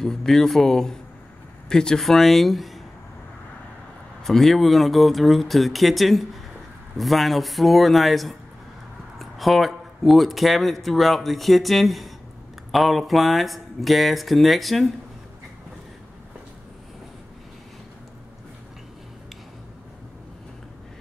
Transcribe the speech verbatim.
with beautiful picture frame. From here we're gonna go through to the kitchen. Vinyl floor, nice hardwood cabinet throughout the kitchen. All appliance, gas connection.